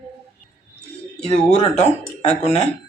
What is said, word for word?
இது ஊறட்டும். அதுக்குன்னு